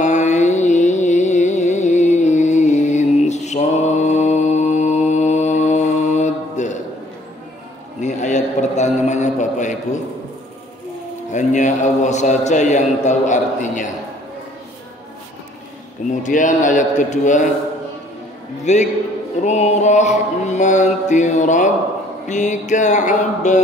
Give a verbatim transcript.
Ini ayat pertamanya Bapak Ibu. Hanya Allah saja yang tahu artinya. Kemudian ayat kedua, Dzikru rahmati rabbika 'abdahu